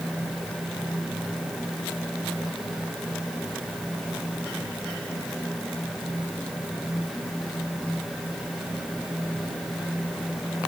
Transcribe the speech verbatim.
(no speech)